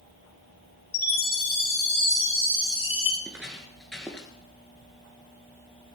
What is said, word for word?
(no speech)